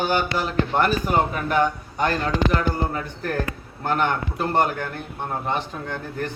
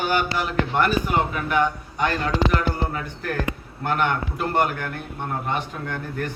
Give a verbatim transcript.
పదార్థాలకి బానిసలు అవ్వకుండా ఆయన అడుగుజాడల్లో నడిస్తే మన కుటుంబాలు కానీ మన రాష్ట్రం కానీ దేశం